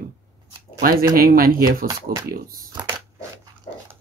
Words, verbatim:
Why is the Hangman here for Scorpios?